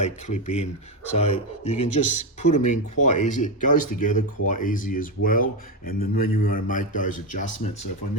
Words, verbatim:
clip in. So you can just put them in quite easy. It goes together quite easy as well. And then when you want to make those adjustments, so if I